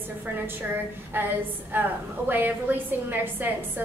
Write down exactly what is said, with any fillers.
Furniture as um, a way of releasing their scent so